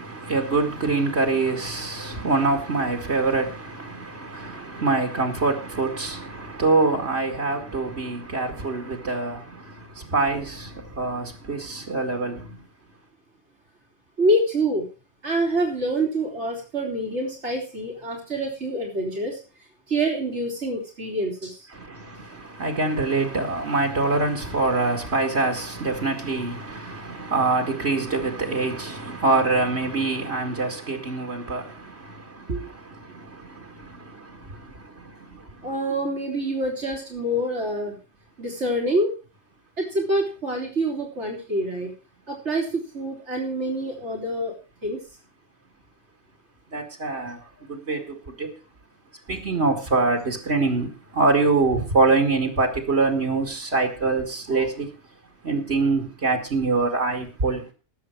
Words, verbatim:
A good green curry is one of my favorite, my comfort foods. Though I have to be careful with the spice, uh, spice uh, level. Me too. I have learned to ask for medium spicy after a few adventures, tear inducing experiences. I can relate. Uh, my tolerance for uh, spice has definitely uh, decreased with age, or uh, maybe I'm just getting whimper. Or maybe you are just more uh, discerning. It's about quality over quantity, right? Applies to food and many other things. That's a good way to put it. Speaking of uh, discerning, are you following any particular news cycles lately? Anything catching your eye? Pull?